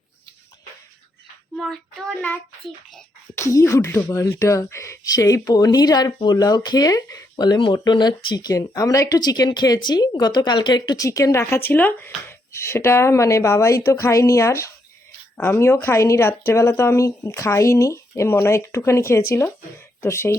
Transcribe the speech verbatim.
Mutton আর chicken. কি উল্টো পাল্টা, সেই পনির আর পোলাও খেয়ে বলে মটন আর চিকেন। আমরা একটু চিকেন খেয়েছি, গতকালকে একটু চিকেন রাখা ছিল, সেটা মানে বাবাই তো খাইনি আর আমিও খাইনি, রাত্রেবেলা তো আমি খাইনি, এ মনে হয় একটুখানি খেয়েছিল, তো সেই